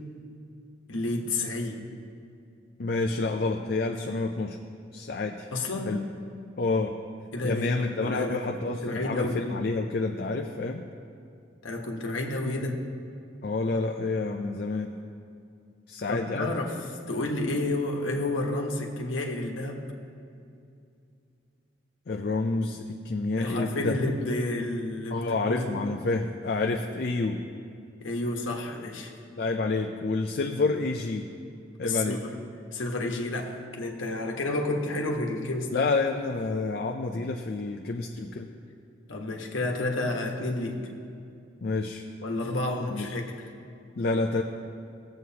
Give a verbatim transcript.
اللي تسعين. ماشي، لا غلط، هي ألف وتسعمية واتناشر بس عادي. اصلا. حلو. اه. ايه ده يعني هي من زمان قوي، حتى اصلا بعيد اتعمل قوي. فيلم عليها وكده، انت عارف، فاهم. انا كنت بعيد قوي هنا. اه لا لا، هي من زمان بس طب عادي عادي. تعرف تقول لي ايه هو ايه هو الرمز الكيميائي للذهب؟ الرمز الكيميائي الحرفين اللي للذهب. ب... اللي اه عارفهم، بتربطهم. انا فاهم، عرفت ايو. ايوه صح ماشي. لا عيب عليك، والسيلفر اي جي. عيب عليك. السيلفر سيلفر اي جي، لا كده انت على كده ما كنت حلو في الكيمستري. لا يا ابني، انا عظمه تقيله في الكيمستري وكده. طب ماشي كده تلاتة اتنين ليك. ماشي. ولا أربعة، مش ماشي. فاكر. لا لا،